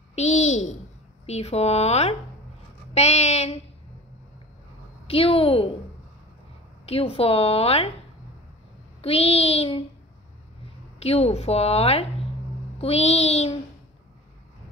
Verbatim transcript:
P. P for pen. Q. Q for queen. Q for queen.